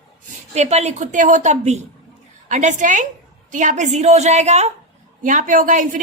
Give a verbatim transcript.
Paper लिखते हो तब भी, अंडरस्टैंड। तो यहाँ पे जीरो हो जाएगा, यहाँ पे होगा इन्फिनिटी